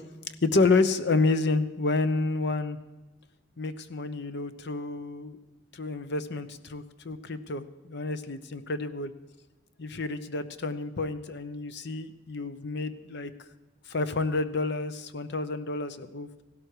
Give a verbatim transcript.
It's always amazing when one makes money, you know, through through investment, through through crypto. Honestly, it's incredible. If you reach that turning point and you see you've made like five hundred dollars, one thousand dollars above,